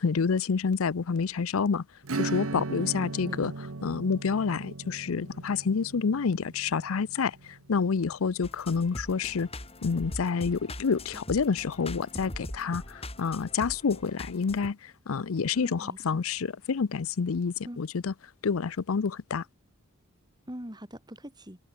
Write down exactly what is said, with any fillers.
留得青山在，不怕没柴烧嘛。就是我保留下这个呃目标来，就是哪怕前进速度慢一点，至少它还在。那我以后就可能说是，嗯，在有又有条件的时候，我再给它啊、呃、加速回来，应该啊、呃、也是一种好方式。非常感谢你的意见，我觉得对我来说帮助很大。嗯，好的，不客气。